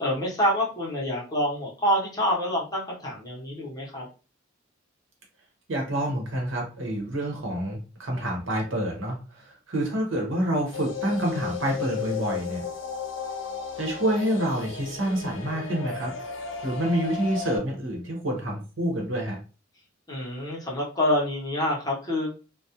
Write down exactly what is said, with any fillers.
เอ่อ ไม่ทราบว่าคุณน่ะอยากลองหัวข้อที่ชอบแล้วลองตั้งคำถามแนวนี้ดูไหมครับ? อยากลองเหมือนกันครับ ไอ้เรื่องของคำถามปลายเปิดเนาะ คือถ้าเกิดว่าเราฝึกตั้งคำถามปลายเปิดบ่อย ๆ เนี่ย จะช่วยให้เราเนี่ยคิดสร้างสรรค์มากขึ้นไหมครับ? หรือมันมีวิธีเสริมอย่างอื่นที่ควรทำคู่กันด้วยครับ? อืม สำหรับกรณีนี้อะครับ คือ